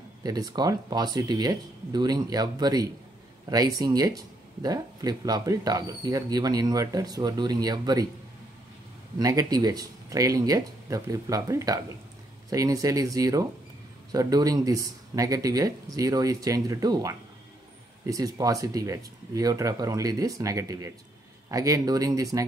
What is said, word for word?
that is called positive edge. During every rising edge, the flip-flop will toggle. Here given inverted, so during every negative edge, trailing edge, the flip-flop will toggle. So initially zero, so during this negative edge, zero is changed to one. This is positive edge. We have to refer only this negative edge. Again during this negative